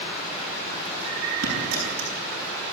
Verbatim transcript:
(no speech)